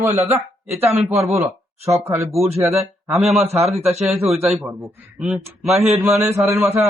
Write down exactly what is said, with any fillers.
বললা যা এটা আমি পড়বো না, সব খালি ভুল শিখা দেয়। আমি আমার স্যার দিতা সে হইতাই পড়বো। মাই হেড মানে স্যারের মাথা